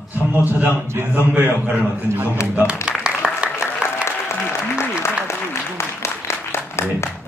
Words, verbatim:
참모차장 민성배 역할을 맡은 유성배입니다. 네.